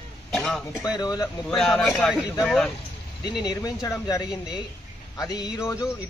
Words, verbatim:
ముప్పై రోజుల ముప్పై సంవత్సరాల క్రితము దీన్ని నిర్మించడం జరిగింది. అది ఈ రోజు